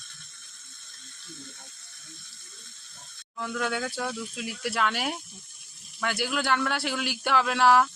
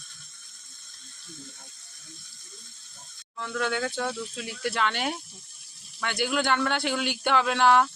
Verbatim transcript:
বন্ধুরা দেখেছো দুষ্টু লিখতে জানে, মানে যেগুলো জানবে না সেগুলো লিখতে হবে না।